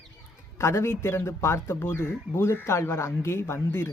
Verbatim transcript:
கதவை திறந்து பார்த்தபோது பூதத்தாழ்வார் அங்கே வந்து